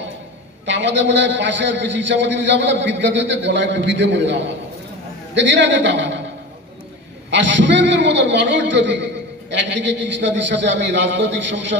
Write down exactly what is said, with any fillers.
তা আমাদের মনে হয় পাশে আর বেশি হিসাব দিতে যাবো না, বিদ্যার্থীদের গলায় টুপি দিয়ে মরে যাওয়া যে দিনা নেতা। আর শুভেন্দুর মতন মানুষ যদি একদিকে কৃষ্ণাদির সাথে আমি রাজনৈতিক সংসার